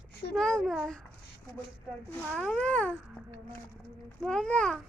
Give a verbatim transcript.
Mama. Mama. Mama.